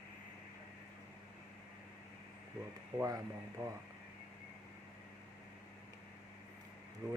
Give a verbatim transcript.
กลัวเพราะว่ามองพ่อรู้